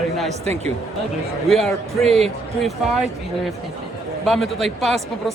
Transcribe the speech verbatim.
Very nice, thank you. We are pre, pre-fight. Mamy tutaj pas po prostu.